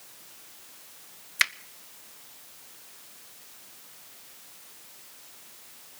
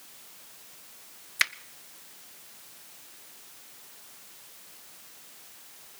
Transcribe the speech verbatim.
(no speech)